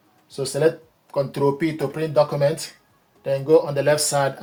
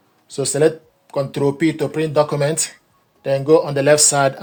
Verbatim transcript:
So select Control P to print document, then go on the left side